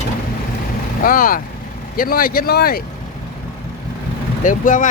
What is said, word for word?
อ่าเจ็ดร้อยเจ็ดร้อยเติมเพื่อไว้